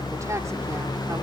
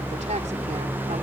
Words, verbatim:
The taxi cab.